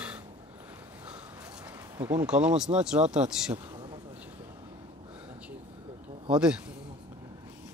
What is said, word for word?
Bak onun kalamasını aç, rahat rahat iş yap. Hadi.